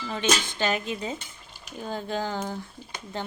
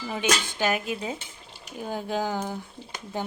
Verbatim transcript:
ನೋಡಿ ಇಷ್ಟ ಆಗಿದೆ. ಇವಾಗ ದಮ್